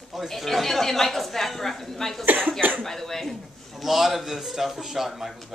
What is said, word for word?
And, and, and Michael's back, Michael's backyard, by the way. A lot of this stuff was shot in Michael's backyard.